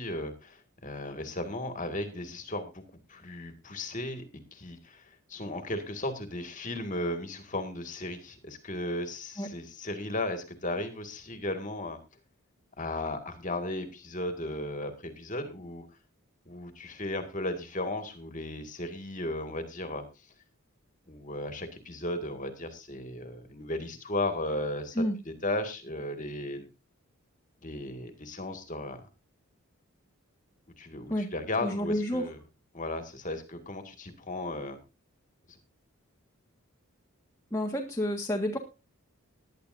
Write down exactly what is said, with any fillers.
heu heu, récemment avec des histoires beaucoup plus poussées et qui sont en quelque sorte des films, heu, mis sous forme de séries. Est-ce que Ouais. ces séries-là, est-ce que tu arrives aussi également à à à regarder épisode, heu, après épisode ou ou tu fais un peu la différence où les séries, heu, on va dire, où, heu, à chaque épisode, on va dire, c'est, heu, une nouvelle histoire, heu, ça tu Mmh. détaches, heu, les les les séances de où tu le où tu Ouais, les au regardes jour ou le est-ce jour. que voilà, c'est ça, est-ce que comment tu t'y prends, heu? S Bah, en fait, heu, ça dépend.